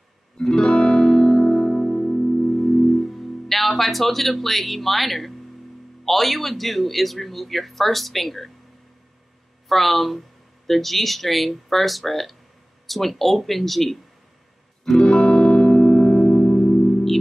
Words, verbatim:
Now, if I told you to play E minor, all you would do is remove your first finger from the G string first fret to an open G.